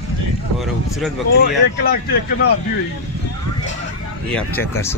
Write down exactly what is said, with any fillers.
और खूबसूरत बकरी है, एक लाख से एक ना आधी हुई, ये आप चेक कर सकते